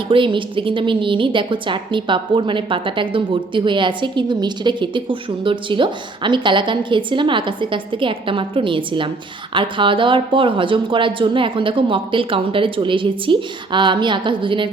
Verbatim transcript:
করে এই মিষ্টিটা কিন্তু আমি নিয়ে নিই। দেখো চাটনি পাঁপড় মানে পাতাটা একদম ভর্তি হয়ে আছে, কিন্তু মিষ্টিটা খেতে খুব সুন্দর ছিল। আমি কালাকান খেয়েছিলাম আর আকাশের কাছ থেকে একটা মাত্র নিয়েছিলাম। আর খাওয়া দাওয়ার পর হজম করার জন্য এখন দেখো মকটেল কাউন্টারে চলে এসেছি। আমি আকাশ দুজনের